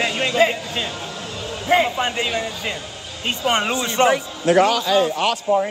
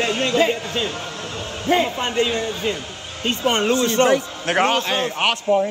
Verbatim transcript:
Hey, you ain't gonna Bet. be at the gym. Bet. I'm gonna find a day you ain't at the gym. He's sparring Louis Rose. Nigga, I'll, hey, I'll spar